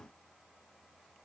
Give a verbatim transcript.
(no speech)